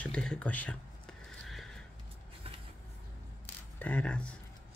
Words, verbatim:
Deixa eu deixar coxar. Teraz